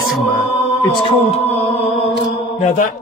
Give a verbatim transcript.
It's called, now that